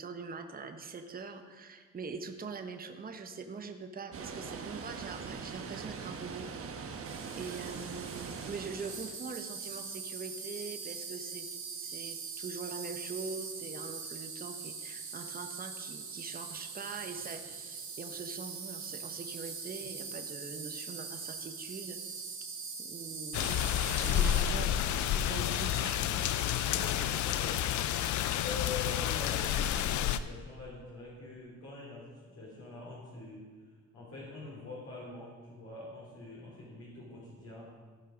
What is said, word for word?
heures du mat à dix-sept heures, mais tout le temps la même chose. Moi, je sais, moi, je peux pas, parce que c'est bon, moi, j'ai j'ai l'impression d'être un robot. Et, euh, mais je, je comprends le sentiment de sécurité, parce que c'est, c'est toujours la même chose, c'est un emploi de temps qui est un train-train qui, qui change pas, et ça, et on se sent bon, en, en sécurité, il n'y a pas de notion d'incertitude. Ou... Quand on est dans cette situation-là, on se, en fait, on ne voit pas loin, tu vois, on se, on se limite au quotidien.